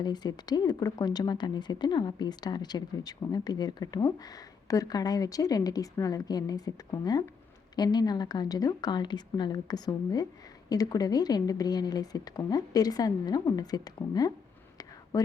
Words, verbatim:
சேர்த்துட்டு இது கூட கொஞ்சமாக தண்ணி சேர்த்து நல்லா பேஸ்ட்டாக அரைச்சி எடுத்து வச்சுக்கோங்க. இப்போ இது இருக்கட்டும். இப்போ ஒரு கடாய் வச்சு ரெண்டு டீஸ்பூன் அளவுக்கு எண்ணெய் சேர்த்துக்கோங்க. எண்ணெய் நல்லா காஞ்சதும் கால் டீஸ்பூன் அளவுக்கு சோம்பு, இது கூடவே ரெண்டு பிரியாணி இலை சேர்த்துக்கோங்க. பெருசாக இருந்ததுன்னா ஒன்று சேர்த்துக்கோங்க. ஒரு